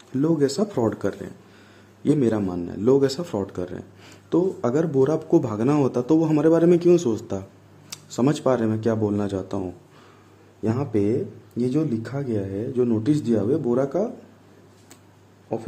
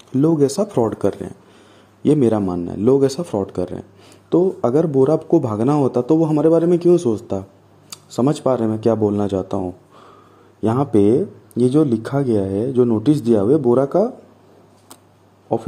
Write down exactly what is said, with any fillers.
लोग ऐसा फ्रॉड कर रहे हैं, ये मेरा मानना है, लोग ऐसा फ्रॉड कर रहे हैं। तो अगर बोरा को भागना होता तो वो हमारे बारे में क्यों सोचता? समझ पा रहे हैं मैं क्या बोलना चाहता हूँ? यहाँ पे ये जो लिखा गया है, जो नोटिस दिया हुआ है, बोरा का